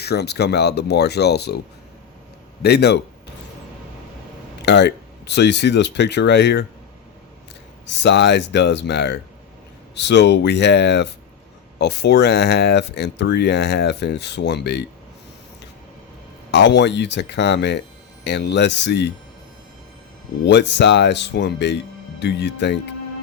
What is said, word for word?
shrimps come out of the marsh also. They know. All right, so you see this picture right here? Size does matter. So we have a four and a half and three and a half inch swim bait. I want you to comment and let's see what size swim bait do you think